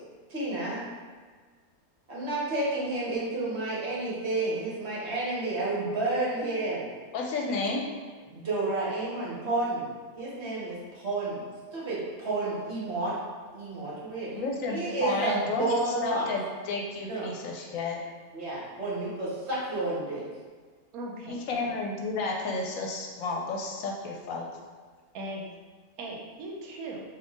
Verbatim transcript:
Tina, I'm not taking him into my anything. He's my enemy. I will burn him. What's his name? Doraemon. Pon. His name is Pon. Stupid Pon. Emot. Emot. Listen, Pon, don't suck a dick, you no. piece of shit. Yeah, Pon, you go suck your own dick. Okay. You can't even do that because it's so small. Go suck your fuck. Egg. Egg, you too.